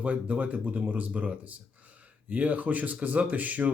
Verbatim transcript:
Давайте будемо розбиратися. Я хочу сказати, що